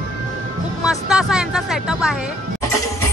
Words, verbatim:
खूप मस्त असा यांचा सेटअप आहे.